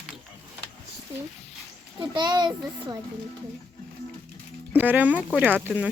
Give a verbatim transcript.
Тепер за сладеньким. Беремо курятину.